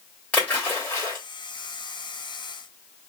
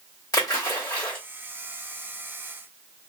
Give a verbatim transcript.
(no speech)